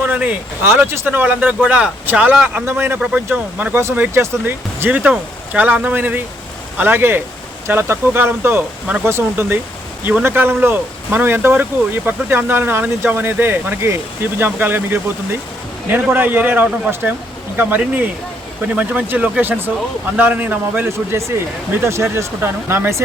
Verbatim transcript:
అని ఆలోచిస్తున్న వాళ్ళందరికీ కూడా చాలా అందమైన ప్రపంచం మన కోసం వెయిట్ చేస్తుంది. జీవితం చాలా అందమైనది, అలాగే చాలా తక్కువ కాలంతో మన కోసం ఉంటుంది. ఈ ఉన్న కాలంలో మనం ఎంతవరకు ఈ ప్రకృతి అందాలను ఆనందించామనేదే మనకి తీపి జ్ఞాపకాలుగా మిగిలిపోతుంది. నేను కూడా ఈ ఏరియా రావడం ఫస్ట్ టైం. ఇంకా మరిన్ని కొన్ని మంచి మంచి లొకేషన్స్ అందాలని నా మొబైల్లో షూట్ చేసి మీతో షేర్ చేసుకుంటాను. నా మెసేజ్